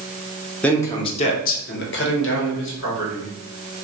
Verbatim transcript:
Then comes debt and the cutting down of his property.